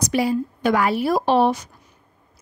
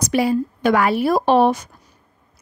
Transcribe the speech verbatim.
explain the value of